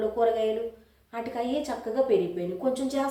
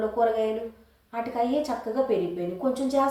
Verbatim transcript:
కూరగాయలు వాటికి అయ్యే చక్కగా పెరిగిపోయాయి. కొంచెం